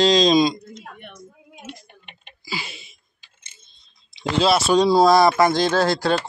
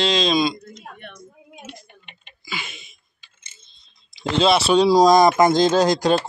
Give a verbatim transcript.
ये जो आसुची नुआ पांजी रे